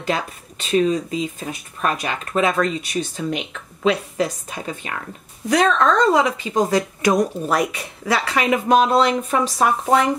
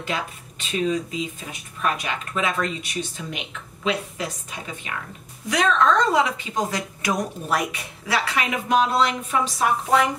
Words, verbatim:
depth to the finished project, whatever you choose to make with this type of yarn. There are a lot of people that don't like that kind of modeling from Stock Bling.